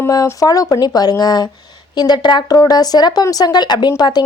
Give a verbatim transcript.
நம்ம ஃபாலோ பண்ணி பாருங்கள். இந்த டிராக்டரோட சிறப்பம்சங்கள் அப்படின்னு பார்த்தீங்கன்னா